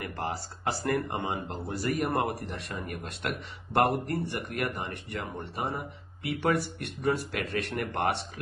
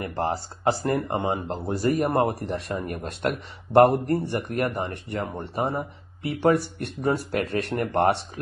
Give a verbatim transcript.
Bask, Asnen Aman Bangulzaiya Mawati Darshan Yagostag, Bahuddin Zakriya Danishja Multana, People's Students Federation Bask